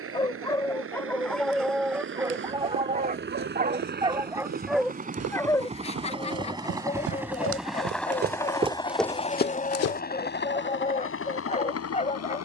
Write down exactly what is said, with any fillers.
(no speech)